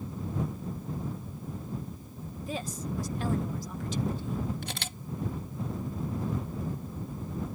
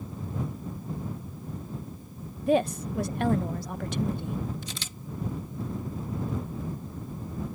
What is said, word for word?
This was Eleanor's opportunity.